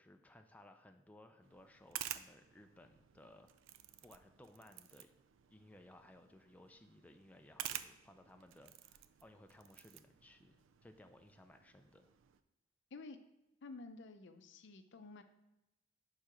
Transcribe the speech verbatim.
是穿插了很多很多首他们日本的，不管是动漫的音乐也好，还有就是游戏机的音乐也好，就是放到他们的奥运会开幕式里面去，这点我印象蛮深的。因为他们的游戏动漫